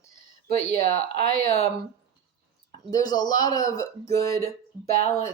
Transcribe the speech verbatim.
But yeah, I um, there's a lot of good balance.